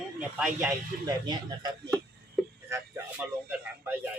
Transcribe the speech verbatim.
เนี่ยใบใหญ่ขึ้นแบบนี้นะครับนี่นะครับจะเอามาลงกระถางใบใหญ่